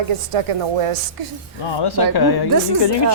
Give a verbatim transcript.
I get stuck in the whisk. Oh, that's okay. This you, you is, can, you can